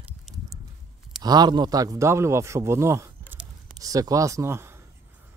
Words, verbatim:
гарно так вдавлював, щоб воно все класно